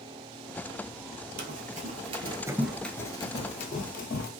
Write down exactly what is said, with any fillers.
(no speech)